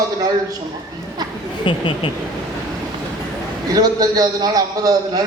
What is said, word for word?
இருபதாவது நாள் சொன்னோம், இருபத்தஞ்சாவது நாள், ஐம்பதாவது நாள்